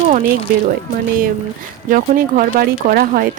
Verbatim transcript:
অনেক বেরোয়, মানে যখনই ঘর বাড়ি করা হয়